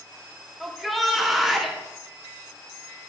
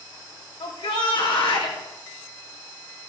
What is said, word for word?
Oh God!